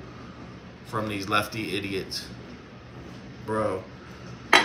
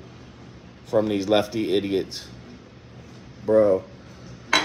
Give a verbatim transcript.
from these lefty idiots. Bro.